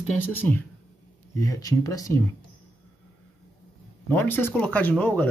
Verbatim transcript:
Resistência assim. E retinho pra cima. Na hora de vocês colocar de novo, galera,